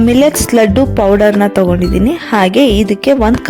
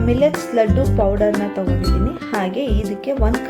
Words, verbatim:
Millets laddu ಪೌಡರ್ನ ತಗೊಂಡಿದ್ದೀನಿ. ಹಾಗೆ ಇದಕ್ಕೆ ಒಂದು